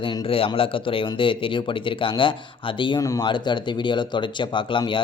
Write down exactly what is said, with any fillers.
என்று அமலாக்கத்துறை வந்து தெளிவுபடுத்தியிருக்காங்க. அதையும் நம்ம அடுத்தடுத்த வீடியோவில் தொடர்ச்சியாக பார்க்கலாம். யார்